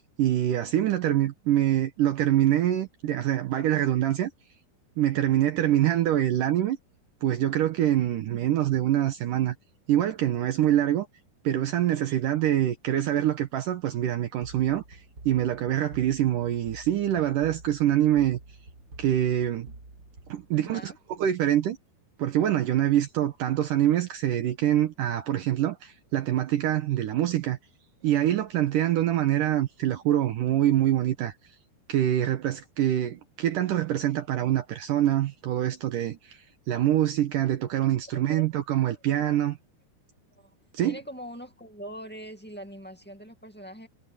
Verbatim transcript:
Y así me lo, termi- me lo terminé, de- o sea, valga la redundancia, me terminé terminando el anime, pues yo creo que en menos de una semana. Igual que no es muy largo, pero esa necesidad de querer saber lo que pasa, pues mira, me consumió y me lo acabé rapidísimo. Y sí, la verdad es que es un anime que, digamos que es un poco diferente, porque bueno, yo no he visto tantos animes que se dediquen a, por ejemplo, la temática de la música. Y ahí lo plantean de una manera, te lo juro, muy, muy bonita, que, repres- que, que tanto representa para una persona todo esto de la música, de tocar un instrumento como el piano, ¿sí? Tiene como unos colores y la animación de los personajes.